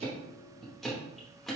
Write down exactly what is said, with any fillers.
(no speech)